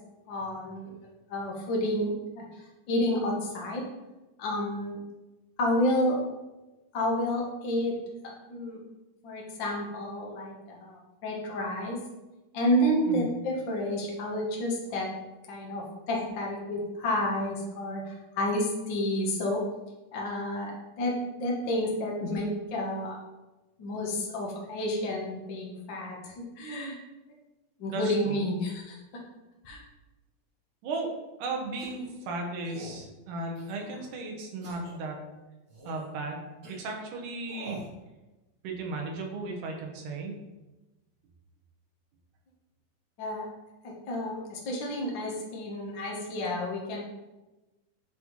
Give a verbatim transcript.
on uh, fooding, uh, eating outside. Um, I will I will eat, uh, mm, for example, like uh, red rice, and then the Mhm. beverage I will choose that kind of teh tarik with ice or iced tea. So uh, that that things that make uh, most of Asian being fat, That's including true. me. Well, uh, being fat is, uh, I can say it's not that uh, bad. It's actually pretty manageable, if I can say. Yeah, e- um, especially in As in Asia, we can